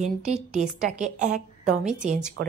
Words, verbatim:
টেস্টটাকে একদমই চেঞ্জ করে